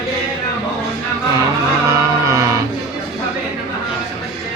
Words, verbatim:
नमो नमः।